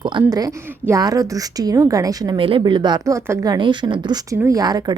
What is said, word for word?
ಅಂದರೆ ಯಾರ ದೃಷ್ಟಿಯೂ ಗಣೇಶನ ಮೇಲೆ ಬೀಳಬಾರ್ದು ಅಥವಾ ಗಣೇಶನ ದೃಷ್ಟಿನೂ ಯಾರ ಕಡೆ